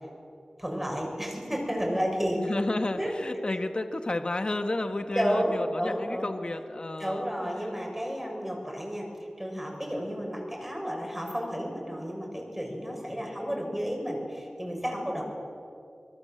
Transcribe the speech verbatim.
Thuận lợi, thuận lợi thiệt. Thì người ta cứ thoải mái hơn, rất là vui tươi hơn khi Đúng, mà đón nhận đúng, những cái công đúng. việc, Đúng ờ. rồi, nhưng mà cái, a, ngược lại nha, trường hợp ví dụ như mình mặc cái áo, gọi là, hợp phong thủy của mình rồi, nhưng mà cái chuyện nó xảy ra hổng có được như ý mình thì mình sẽ hổng có được.